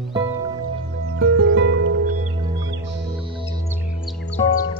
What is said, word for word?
(no speech)